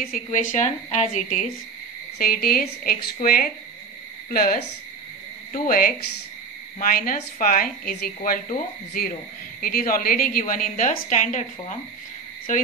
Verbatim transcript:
this equation as it is. So it is x square plus two x minus five is equal to zero. It is already given in the standard form.